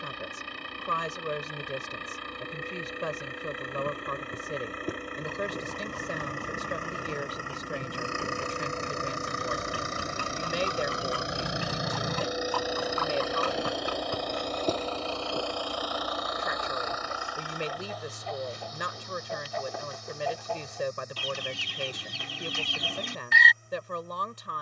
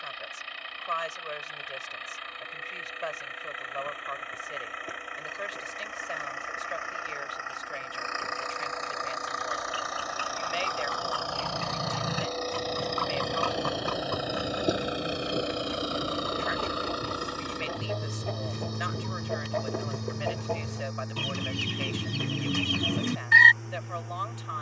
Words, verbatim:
trumpets. Cries arose in the distance. A confused buzzing filled the lower part of the city, and the first distinct sounds that struck the ears of the stranger was the tramp of advancing horses. The maid, therefore, knew two things. You may apostle, treachery, or you may leave the school, not to return to it unless permitted to do so by the Board of Education. It was with Sinbad that for a long time